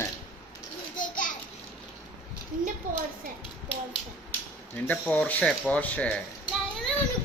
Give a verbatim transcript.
Porsche Porsche